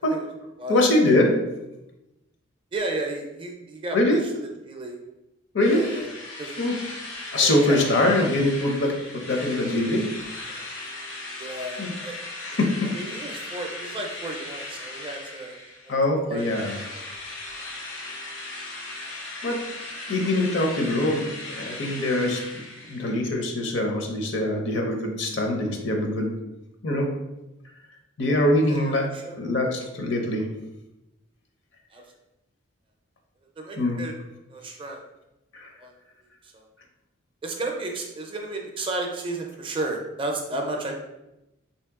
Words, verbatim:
Funny, what's she did? Yeah, yeah, he, he, he got Really? released to the G League. Yeah, Really? yeah. Because Hmm. A yeah, he got superstar and getting put back put back in the G League? yeah. uh, I mean, he was four. He was like forty-one, so he had to had to Oh, play. yeah. But even without the group, I think there's the Lakers is uh, what's this? Uh, they have a good standings. They have a good, you know, they are winning Yeah, for lot, sure. lots lately. Absolutely. They're making good, Mm. you know, strides along the league. So it's gonna be ex- it's gonna be an exciting season for sure. That's that much I can